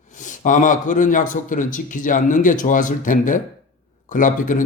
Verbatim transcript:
아마 그런 약속들은 지키지 않는 게 좋았을 텐데 클라피크는